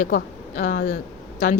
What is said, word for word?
ก็จัน